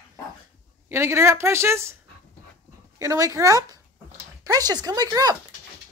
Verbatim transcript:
You gonna get her up, Precious? You gonna wake her up? Precious, come wake her up.